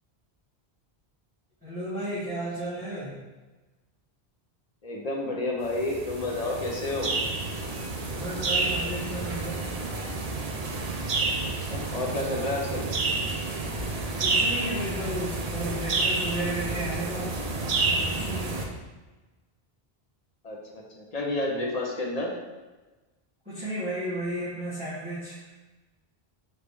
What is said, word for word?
Hello भाई, क्या हाल चाल है। एकदम बढ़िया भाई। तुम बताओ कैसे हो। बस भाई, हम भी एकदम बढ़िया। और क्या चल रहा है आजकल। कुछ नहीं है, अभी तो ब्रेकफास्ट वगैरह करके आया था। अब कुछ नहीं है। अच्छा अच्छा, क्या किया आज ब्रेकफास्ट के अंदर। कुछ नहीं भाई, वही अपना सैंडविच।